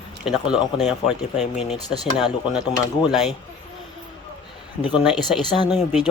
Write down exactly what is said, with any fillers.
Pinakuluan ko na yung forty-five minutes. Tapos sinalo ko na itong mga gulay. Hindi ko na isa-isa no yung video